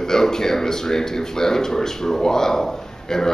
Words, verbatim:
without cannabis or anti-inflammatories for a while. And